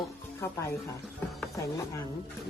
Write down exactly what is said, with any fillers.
เข้าไปค่ะใส่ในถัง